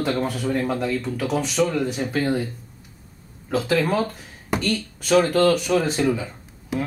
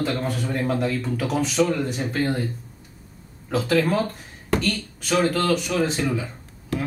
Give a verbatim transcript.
que vamos a subir en bandageek punto com sobre el desempeño de los tres mods y sobre todo sobre el celular.